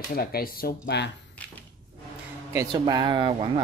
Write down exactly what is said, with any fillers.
sẽ là cây số ba. Cây số ba khoảng là